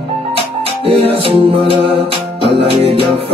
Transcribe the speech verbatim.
Era su mala, a la ella